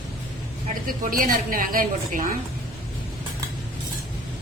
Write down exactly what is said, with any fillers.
அடுத்து பொடியா நறுக்கின வெங்காயம் போட்டுக்கலாம்.